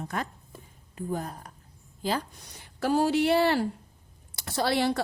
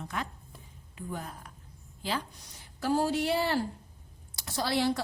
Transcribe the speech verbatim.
pangkat dua ya. Kemudian soal yang ke